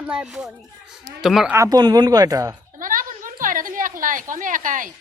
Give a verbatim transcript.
আমার বোন। তোমার আপন বোন কয়টা? তোমার আপন বোন কয়টা? তুমি একলাই, কমে একাই।